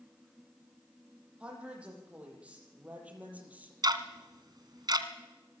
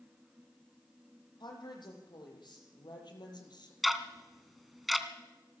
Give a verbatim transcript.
Hundreds of police, regiments of